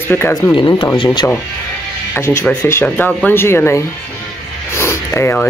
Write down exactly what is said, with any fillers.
explicar as meninas, então, gente, ó. A gente vai fechar. Dá bom dia, né? É, ó,